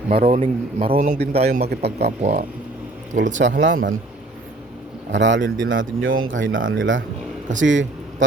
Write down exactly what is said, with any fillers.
Marunong, marunong din tayong makipagkapwa. Tulad sa halaman, aralin din natin yung kahinaan nila. Kasi